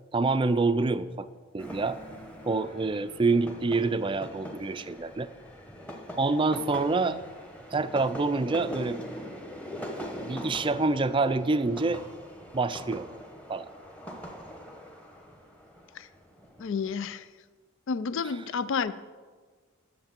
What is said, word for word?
Tamamen dolduruyor mutfak tezgahı. O e, suyun gittiği yeri de bayağı dolduruyor şeylerle. Ondan sonra her taraf dolunca öyle bir iş yapamayacak hale gelince başlıyor falan. Ay. Bu da bir apar.